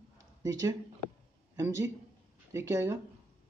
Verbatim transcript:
नीचे M G, ये क्या आएगा